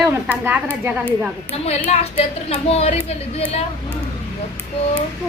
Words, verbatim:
ತಂಗಾದ್ರೆ ಜಾಗ ಇದಾಗುತ್ತೆ. ನಮ್ಮ ಎಲ್ಲ ಅಷ್ಟೇ ಹತ್ರ ನಮ್ಮ ಅರಿವೆಲ್ಲ ಇದು ಎಲ್ಲ